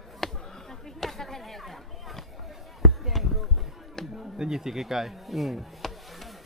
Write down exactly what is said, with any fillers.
ได้ยินเสียงไกลๆอืม